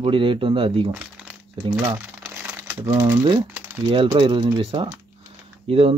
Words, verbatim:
பொடி ரேட் வந்து அதிகம் சரிங்களா. இப்போ வந்து ஏழு ரூபா இருபத்தஞ்சி பைசா. இதை வந்து